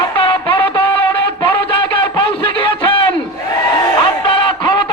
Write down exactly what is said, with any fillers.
আপনারা বড় দল অনেক বড় জায়গায় পৌঁছে গিয়েছেন।